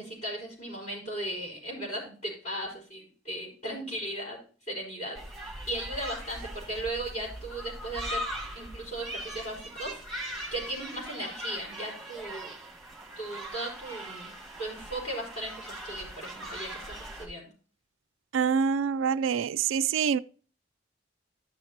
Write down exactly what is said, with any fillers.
Necesito a veces mi momento de, en verdad, de paz, así, de tranquilidad, serenidad. Y ayuda bastante porque luego ya tú, después de hacer incluso ejercicios básicos, ya tienes más energía, ya tu, tu, todo tu, tu enfoque va a estar en tus estudios, por ejemplo, ya que estás estudiando. Ah, vale, sí, sí.